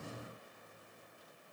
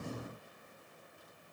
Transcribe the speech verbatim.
(no speech)